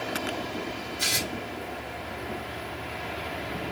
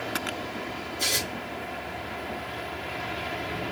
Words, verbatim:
(no speech)